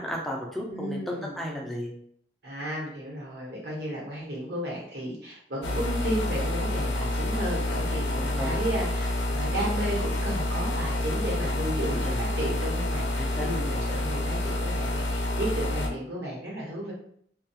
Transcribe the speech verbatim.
an toàn một chút, không nên tất tất Ừm. tay làm gì. À, mình hiểu rồi, vậy coi như là quan điểm của bạn thì vẫn ưu tiên về cái vấn đề tài chính hơn, bởi vì một cái, a, à, đam mê cũng cần có tài chính để mà nuôi dưỡng, để phát triển trong cái mặt Ừm, ừm. sở hữu cá nhân của bạn. Biết được quan điểm của bạn rất là thú vị.